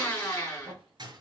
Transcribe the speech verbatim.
(no speech)